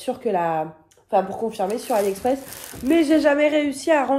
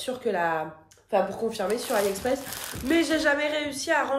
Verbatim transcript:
sûr que la... Enfin, pour confirmer sur AliExpress. Mais j'ai jamais réussi à rendre